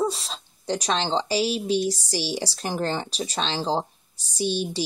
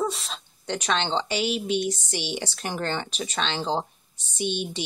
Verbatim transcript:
the triangle A B C is congruent to triangle C D